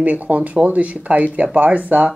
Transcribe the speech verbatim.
ve kontrol dışı kayıt yaparsa